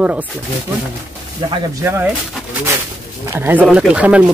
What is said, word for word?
اصلا دي حاجه بجامه اهي. انا عايز اقول لك الخامه